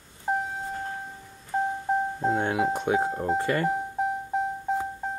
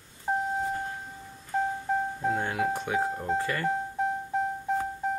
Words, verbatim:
and then click OK.